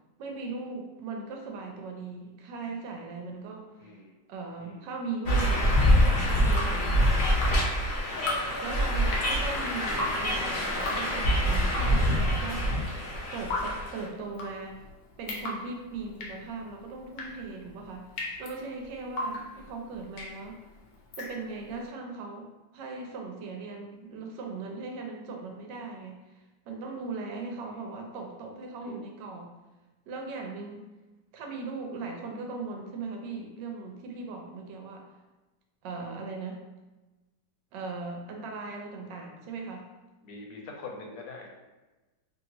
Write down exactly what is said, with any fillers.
ไม่มีลูกมันก็สบายตัวดีค่าใช้จ่ายอะไรมันก็อืมเอ่ออืมถ้ามีลูกเนี่ยค่าใช้จ่ายก็มีแล้วเราก็ต้องมีในส่วนของเราที่เป็นคุณภาพใช่ไหมถ้าเกิดเติบโตมาเป็นคนที่มีคุณภาพเราก็ต้องทุ่มเทถูกปะคะเราไม่ใช่แค่ว่าให้เขาเกิดมาแล้วจะเป็นไงก็ช่างเขาให้ส่งเสียเรียนส่งเงินให้แค่นั้นจบมันไม่ได้ไงมันต้องดูแลให้เขาแบบว่าตบตบให้เขาอยู่ในกรอบแล้วอย่างหนึ่ง ถ้ามีลูกหลายคนก็กังวลใช่ไหมคะพี่เรื่องที่พี่บอกเมื่อกี้ว่าเอ่ออะไรนะเอ่ออันตรายอะไรต่างๆใช่ไหมคะมีมีสักคนหนึ่งก็ได้